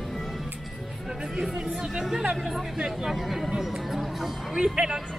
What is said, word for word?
J'aime bien la blague que tu as dit. Oui, elle en dit.